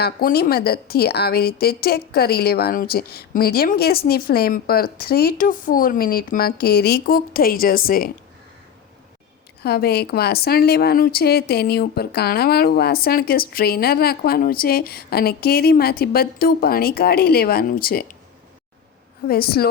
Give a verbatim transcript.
ચાકુની મદદથી આવી રીતે ચેક કરી લેવાનું છે। મીડિયમ ગેસની ફ્લેમ પર થ્રી ટુ ફોર મિનિટમાં કેરી કૂક થઈ જશે। હવે એક વાસણ લેવાનું છે, તેની ઉપર કાણાવાળું વાસણ કે સ્ટ્રેનર રાખવાનું છે અને કેરીમાંથી બધું પાણી કાઢી લેવાનું છે। હવે સ્લો